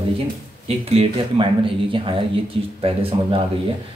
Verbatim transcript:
लेकिन एक क्लियरिटी आपके माइंड में रहेगी कि हाँ यार ये चीज़ पहले समझ में आ गई है,